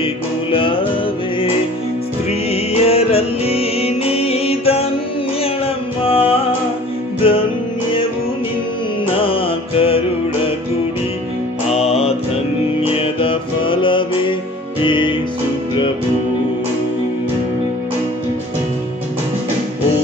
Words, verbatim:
ಕುಲವೇ ಸ್ತ್ರೀಯರಲ್ಲಿ ನೀ ಧನ್ಯಳಮ್ಮ, ಧನ್ಯವು ನಿನ್ನ ಕರುಳ ಗುಡಿ, ಆ ಧನ್ಯದ ಫಲವೇ ಯೇಸು ಪ್ರಭು.